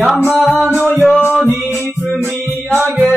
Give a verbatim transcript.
山のように積み上げ